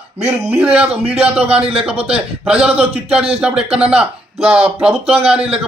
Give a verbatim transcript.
మీరు మీడియా మీడియాతో కానీ లేకపోతే ప్రజలతో చిట్చాట్ చేసినప్పుడు ఎక్కడన్నా ప్రభుత్వం కానీ లేకపోతే